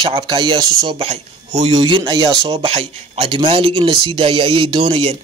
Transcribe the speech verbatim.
shacabka ayaa isu soo baxay hooyooyin ayaa soo baxay Cabdi Maalig in la sii daayay ayay doonayeen